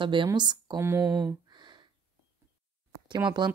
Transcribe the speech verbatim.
sabemos como que uma planta